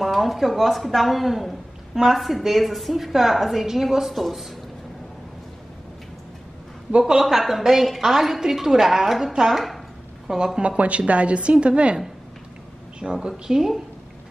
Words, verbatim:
mão, porque eu gosto que dá um, uma acidez assim, fica azedinho e gostoso. Vou colocar também alho triturado, tá? Coloco uma quantidade assim, tá vendo? Jogo aqui.